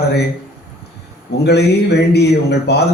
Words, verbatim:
உங்களை வேண்டிய உங்கள் பாத